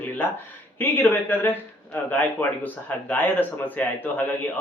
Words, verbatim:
ಹೀಗಿರಬೇಕಾದ್ರೆ ಗಾಯಕ್ವಾಡಿಗೂ ಸಹ ಗಾಯದ ಸಮಸ್ಯೆ ಆಯಿತು. ಹಾಗಾಗಿ